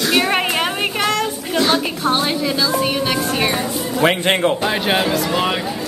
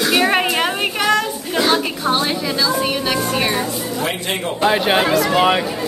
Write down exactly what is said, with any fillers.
Here I am, you guys. Good luck in college, and I'll see you next year. Wang Jingle. Hi, Jen, Miss Vlog.